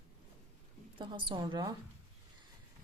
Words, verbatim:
Daha sonra